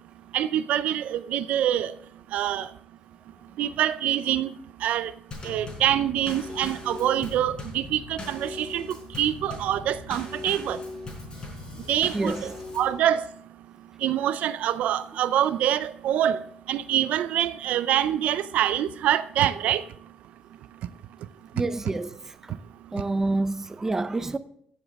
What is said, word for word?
and people will with uh, uh, people pleasing uh, uh, tendings and avoid uh, difficult conversation to keep others comfortable. They put Yes. others emotion about, about their own, and even when uh, when their silence hurt them, right? Yes, yes. Uh, s yeah, it's